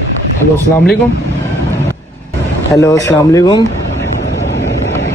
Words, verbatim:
Hello अस्सलाम वालेकुम। Hello अस्सलाम वालेकुम।